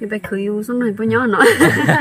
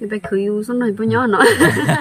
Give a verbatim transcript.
Kita kuyusan nih punya anak.